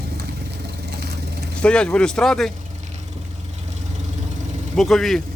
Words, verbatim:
Стоять балюстради бокові.